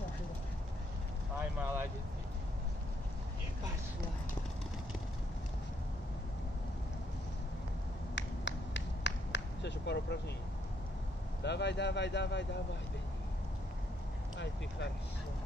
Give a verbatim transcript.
Ай, молодец. И пошла. Сейчас еще пару упражнений. Давай, давай, давай, давай. Ай, ты хорошо.